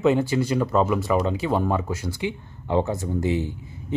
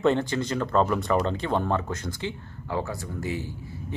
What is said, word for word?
పైన చిన్న చిన్న ప్రాబ్లమ్స్ రావడానికి వన్ మార్క్ క్వశ్చన్స్కి అవకాశం ఉంది.